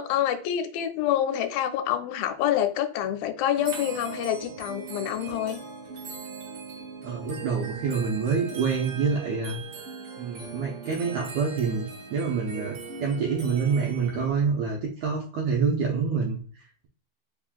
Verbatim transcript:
Ơ, mà cái cái môn thể thao của ông học á là có cần phải có giáo viên hông hay là chỉ cần mình ông thôi? Ờ, lúc đầu khi mà mình mới quen với lại, à, ừm, mấy cái máy tập á thì nếu mà mình, à, chăm chỉ thì mình lên mạng mình coi hoặc là TikTok có thể hướng dẫn mình.